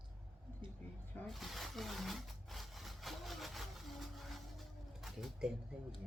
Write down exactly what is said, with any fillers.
Chỉ tiền thêm gì